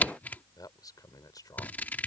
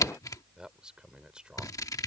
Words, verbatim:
That was coming in strong.